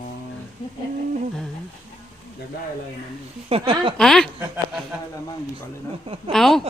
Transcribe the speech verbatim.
อยากได้อะไรมันอ่ะอยากได้อะไรมั่งดีกว่าเลยนะเอา